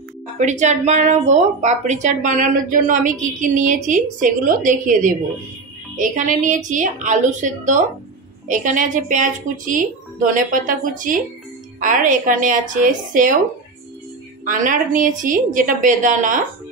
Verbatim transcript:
পাপড়ি চাট বানাবো। পাপড়ি চাট বানানোর জন্য আমি কি কি নিয়েছি সেগুলো দেখিয়ে দেব। এখানে নিয়েছি আলু সেদ্ধ, এখানে আছে পেঁয়াজ কুচি, ধনেপাতা কুচি, আর এখানে আছে সেও, আনার নিয়েছি যেটা বেদানা,